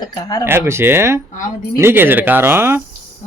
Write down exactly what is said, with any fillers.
కారం ఖుషి నీకేసాడు కారం